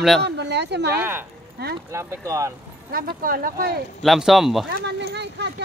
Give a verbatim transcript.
แล้วหมดแล้วใช่ไหมฮะลำไปก่อนลำไปก่อนแล้วค่อยลำซ่อมบ่แล้วมันไม่ให้ค่า